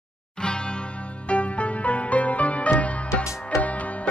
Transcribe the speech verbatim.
(no speech)